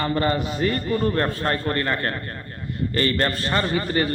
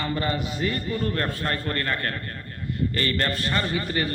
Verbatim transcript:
আমরা যে কোনো ব্যবসায় করি না কেন, এই ব্যবসার ভিতরে